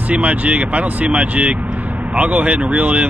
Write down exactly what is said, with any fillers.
See my jig. If I don't see my jig, I'll go ahead and reel it in